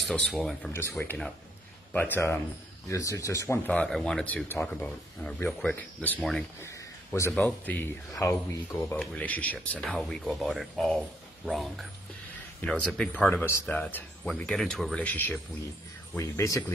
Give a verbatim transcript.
Still swollen from just waking up. But um, there's, there's just one thought I wanted to talk about uh, real quick this morning, was about the how we go about relationships and how we go about it all wrong. You know, it's a big part of us that when we get into a relationship, we we basically